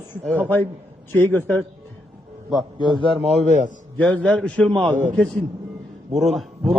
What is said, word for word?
Şu evet. Kafayı şeyi göster. Bak gözler mavi beyaz. Gözler ışıl mavi. Evet. Bu kesin. Burun. Burun.